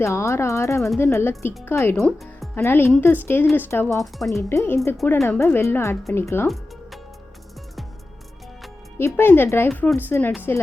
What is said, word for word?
ஆற ஆற வந்து நல்லா திக்காயிடும். அதனால் இந்த ஸ்டேஜில் ஸ்டவ் ஆஃப் பண்ணிவிட்டு இது கூட நம்ம வெல்லம் ஆட் பண்ணிக்கலாம். இப்போ இந்த ட்ரை ஃப்ரூட்ஸு நட்ஸ் எல்லாம்